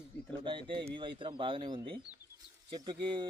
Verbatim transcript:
అయితే ఈ విత్తనం బాగానే ఉంది. చెట్టుకి